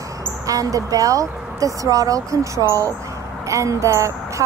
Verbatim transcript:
and the bell, the throttle control, and the power